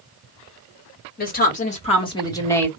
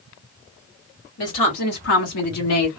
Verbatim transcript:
Miz Thompson has promised me the gymnasium.